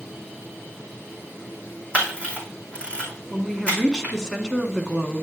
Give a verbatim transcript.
When we have reached the center of the globe,